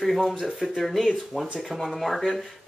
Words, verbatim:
homes that fit their needs. Once they come on the market,